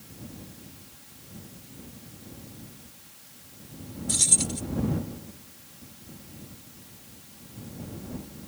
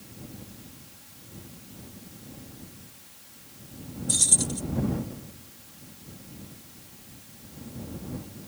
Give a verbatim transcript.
(no speech)